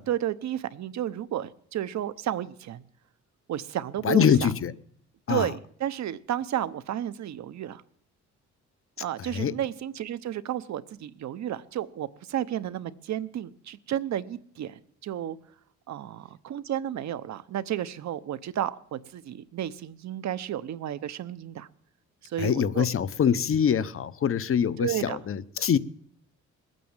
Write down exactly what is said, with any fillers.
对对，第一反应就如果就是说像我以前，我想都不完用想。全拒绝，啊。对，但是当下我发现自己犹豫了。啊，就是哎。内心其实就是告诉我自己犹豫了，就我不再变得那么坚定，是真的一点就，呃，空间都没有了。那这个时候我知道我自己内心应该是有另外一个声音的，所以哎，有个我就小缝隙也好，或者是有个对的。小的气